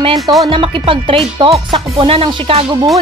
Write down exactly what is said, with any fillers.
na makipag-trade talk sa kupunan ng Chicago Bulls.